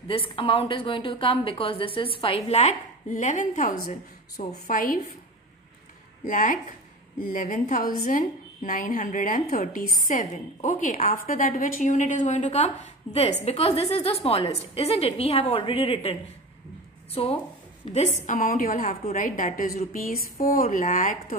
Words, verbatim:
This amount is going to come because this is five lakh eleven thousand. So five lakh eleven thousand nine hundred thirty-seven. Okay, after that which unit is going to come? This, because this is the smallest, isn't it? We have already written. So this amount you all have to write, that is rupees four lakh